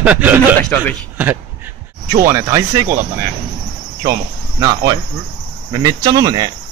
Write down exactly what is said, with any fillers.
気になった人はぜひ。はい。今日はね、大成功だったね。今日も。なあ、おい。めっちゃ飲むね。